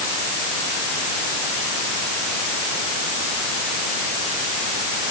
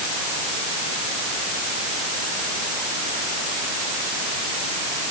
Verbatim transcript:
(no speech)